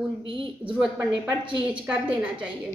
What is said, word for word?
भी ज़रूरत पड़ने पर चेंज कर देना चाहिए।